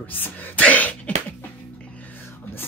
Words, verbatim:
On the